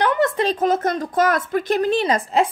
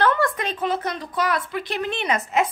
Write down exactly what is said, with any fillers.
Então, eu mostrei colocando cos, porque, meninas, é